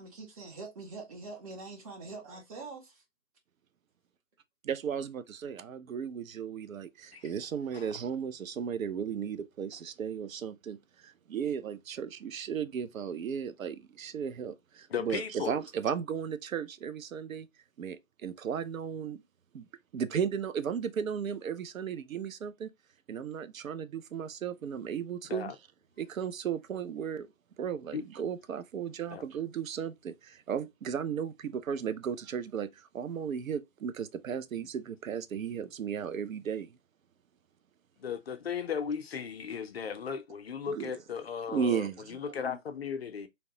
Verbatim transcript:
I keep saying, help me, help me, help me, and I ain't trying to help myself. That's what I was about to say. I agree with Joey. Like, if it's somebody that's homeless or somebody that really need a place to stay or something, yeah, like church, you should give out. Yeah, like you should help. The but people. If I'm if I'm going to church every Sunday, man, and plotting on, depending on if I'm depending on them every Sunday to give me something, and I'm not trying to do for myself, and I'm able to, yeah. it comes to a point where, bro, like go apply for a job yeah. or go do something. Because I know people personally go to church and be like, oh, I'm only here because the pastor, he's a good pastor. He helps me out every day. The the thing that we see is that look when you look at the uh yeah. when you look at our community,